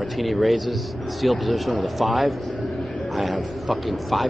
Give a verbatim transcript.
Martini raises steal position with a five. I have fucking five.